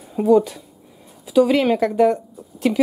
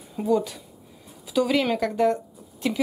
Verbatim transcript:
Вот, в то время, когда температура